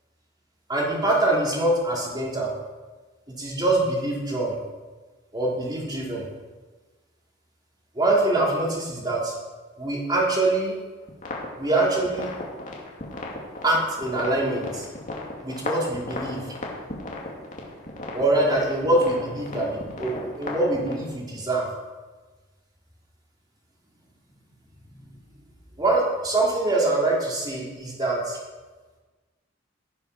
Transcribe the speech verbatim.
And the pattern is not accidental, it is just belief drawn or belief driven. One thing I've noticed is that we actually we actually act in alignment with what we believe, or rather in what we believe that we, or in what we believe we deserve. One something else I'd like to say is that